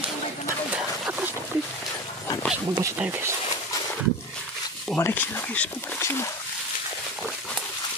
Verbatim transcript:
Magbasa tayo guys. Bumalik sila guys, bumalik sila.